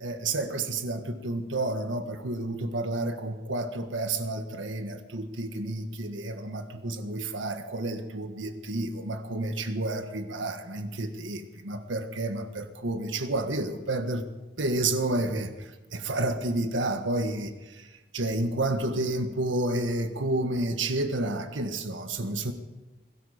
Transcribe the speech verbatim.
Eh, sai questo si dà tutto un tono, no, per cui ho dovuto parlare con quattro personal trainer, tutti che mi chiedevano: "Ma tu cosa vuoi fare? Qual è il tuo obiettivo? Ma come ci vuoi arrivare? Ma in che tempi? Ma perché? Ma per come?" Dicevo: "Guarda, io devo perder peso e e fare attività, poi cioè in quanto tempo e come eccetera, che ne so, insomma, so"